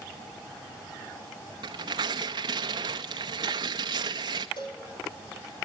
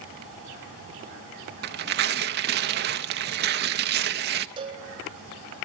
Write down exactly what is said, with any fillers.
(no speech)